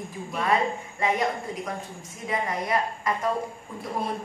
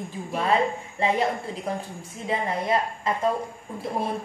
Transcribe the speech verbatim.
dijual, layak untuk dikonsumsi dan layak atau untuk menguntung